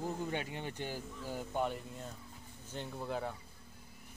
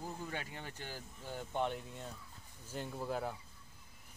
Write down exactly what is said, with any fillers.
ਹੋਰ ਕੋਈ ਵੈਰਾਈਟੀਆਂ ਵਿੱਚ ਪਾਲੇ ਦੀਆਂ ਜ਼ਿੰਕ ਵਗੈਰਾ